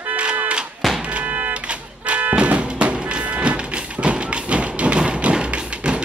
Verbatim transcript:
(no speech)